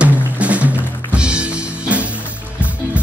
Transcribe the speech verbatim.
(no speech)